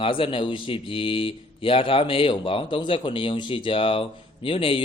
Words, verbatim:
ငါးဆယ်နှစ်ဦးရှိပြီးရထားမဲရုံပေါင်းသုံးဆယ့်ခုနှစ်ရုံရှိကြောင်းမြို့နယ်